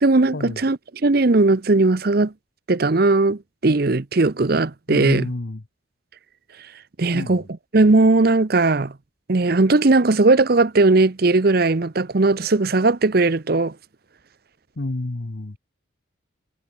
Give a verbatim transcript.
でもなんかちゃんと去年の夏には下がってたなっていう記憶があっうん。て、うん。で、なんかこれもなんか、ね、あの時なんかすごい高かったよねって言えるぐらい、またこの後すぐ下がってくれるとうん。